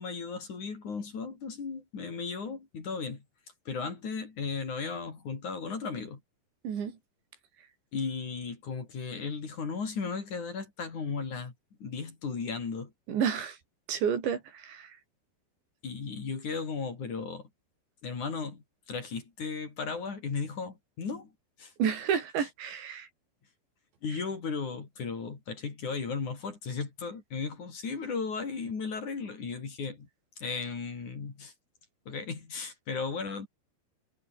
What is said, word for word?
me ayudó a subir con su auto, así, me, me llevó y todo bien. Pero antes eh, nos habíamos juntado con otro amigo. Ujú. Y como que él dijo, no, si me voy a quedar hasta como las diez estudiando. Chuta. Y yo quedo como, pero, hermano, ¿trajiste paraguas? Y me dijo, no. Y yo, pero, pero, caché que va a llevar más fuerte, ¿cierto? Y me dijo, sí, pero ahí me la arreglo. Y yo dije, em, ok, pero bueno,